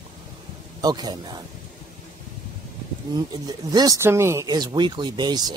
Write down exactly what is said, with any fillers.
Okay, man. This to me is weekly basic.